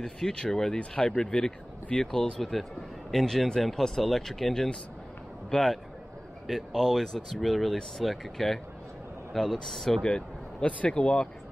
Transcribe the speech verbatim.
The future where these hybrid vehicles with the engines and plus the electric engines, but it always looks really, really slick, okay? That looks so good. Let's take a walk.